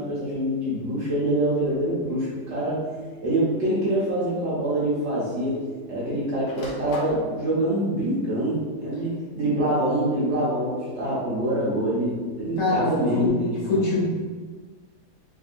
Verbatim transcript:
coisa de de bruxo, ele é o verdadeiro bruxo. O cara, ele, o que ele queria fazer com a bola, ele fazia. Era aquele cara que parece que tava jogando, brincando. Ele driblava um, driblava outro, chutava pro gol, era gol. Ele, ele Cara, brincava mesmo. de, de fute-